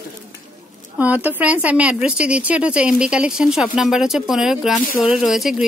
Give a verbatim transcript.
তো ফ্রেন্ডস আমি অ্যাড্রেসটি দিচ্ছি, এটা হচ্ছে এমবি কালেকশন, শপ নাম্বার হচ্ছে পনেরো, গ্রাউন্ড ফ্লোরে রয়েছে।